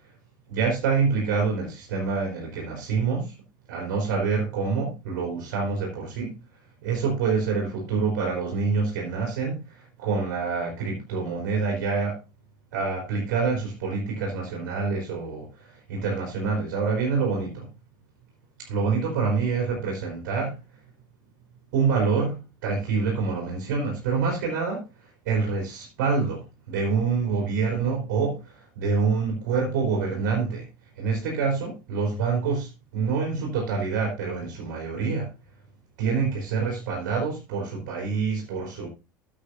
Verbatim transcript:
Ya está implicado en el sistema en el que nacimos, al no saber cómo lo usamos de por sí. Eso puede ser el futuro para los niños que nacen con la criptomoneda ya aplicada en sus políticas nacionales o internacionales. Ahora viene lo bonito. Lo bonito para mí es representar un valor tangible como lo mencionas, pero más que nada el respaldo de un gobierno o de un cuerpo gobernante. En este caso, los bancos, no en su totalidad, pero en su mayoría, tienen que ser respaldados por su país, por su